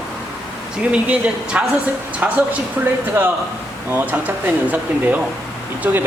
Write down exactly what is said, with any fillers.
지금 이게 이제 자석, 자석식 플레이트가 어, 장착된 은석기인데요. 이쪽에